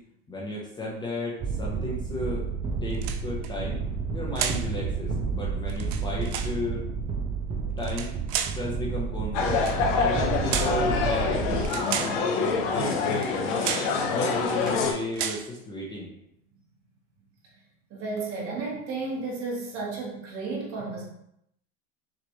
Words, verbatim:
When you accept that some things uh, take uh, time, your mind relaxes. But when you fight uh, time, stress become constant. Many people like everything to wait, wait, wait, you know. But originally just waiting. Well said. And I think this is such a great conversation.